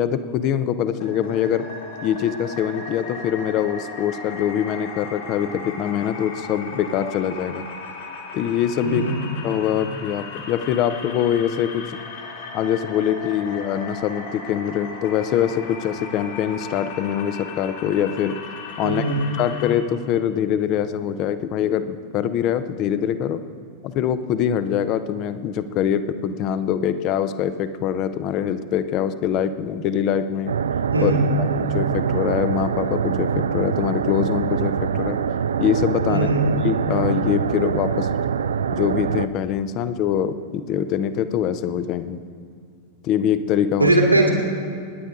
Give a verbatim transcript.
या तो खुद ही उनको पता चलेगा भाई अगर ये चीज़ का सेवन किया तो फिर मेरा उस कोर्स का जो भी मैंने कर रखा अभी तक कितना मेहनत वो सब बेकार चला जाएगा। तो ये सब भी होगा कि आप या फिर आपको ऐसे कुछ आप जैसे बोले कि नशा मुक्ति केंद्र, तो वैसे वैसे कुछ ऐसे कैंपेन स्टार्ट करने होंगे सरकार को, या फिर ऑनलाइन स्टार्ट करे तो फिर धीरे धीरे ऐसा हो जाए कि भाई अगर कर भी रहे हो तो धीरे धीरे करो और फिर वो खुद ही हट जाएगा। तुम्हें जब करियर पे खुद ध्यान दोगे क्या उसका इफेक्ट पड़ रहा है तुम्हारे हेल्थ पे, क्या उसके लाइफ में डेली लाइफ में और जो इफेक्ट हो रहा है, माँ पापा को जो इफेक्ट हो रहा है, तुम्हारे क्लोज वन को जो इफेक्ट हो रहा है, ये सब बताने कि आ, ये फिर वापस जो भी थे पहले इंसान जो पीते होते नहीं थे तो वैसे हो जाएंगे। तो ये भी एक तरीका हो सकता है।